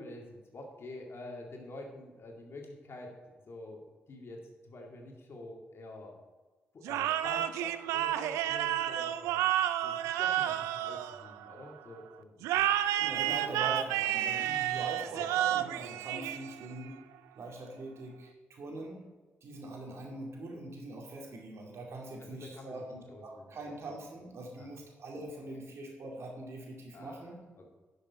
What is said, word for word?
jetzt ins Wort gehe, äh, den Leuten äh, die Möglichkeit, so, die jetzt zum Beispiel nicht so eher... Trying to keep my head out of water, drowning in my misery. Leichtathletik, Turnen, die sind alle in einem Modul und die sind auch festgegeben. Also da kannst du jetzt nicht kein Tanzen, also du musst alle von den vier Sportarten definitiv machen.